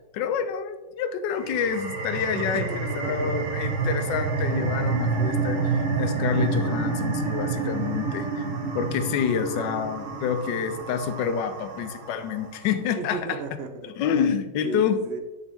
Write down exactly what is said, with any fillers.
Pero bueno, yo creo que estaría ya interesado- interesante llevar a una fiesta a Scarlett Johansson, sí, básicamente. Porque sí, o sea, creo que está súper guapa principalmente. ¿Y tú? Sí.